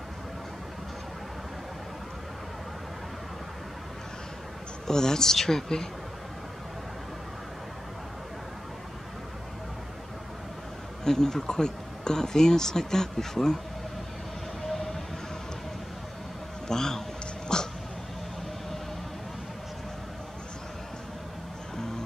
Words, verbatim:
Well, that's trippy. I've never quite got Venus like that before. Wow.